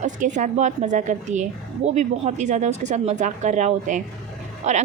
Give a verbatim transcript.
उसके साथ बहुत मज़ा करती है। वो भी बहुत ही ज़्यादा उसके साथ मज़ाक कर रहा होता है और